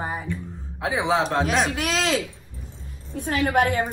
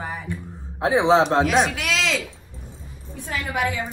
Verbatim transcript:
Lied. I didn't lie about yes, that. Yes, you did. You say ain't nobody ever